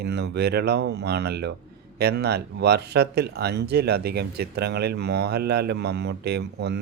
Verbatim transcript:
ഇന്ന് വിരളവുമാണല്ലോ. എന്നാൽ വർഷത്തിൽ അഞ്ചിലധികം ചിത്രങ്ങളിൽ മോഹൻലാലും മമ്മൂട്ടിയും ഒന്ന്